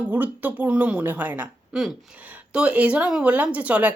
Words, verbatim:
গুরুত্বপূর্ণ মনে হয় না। হুম তো এই জন্য আমি বললাম যে চলো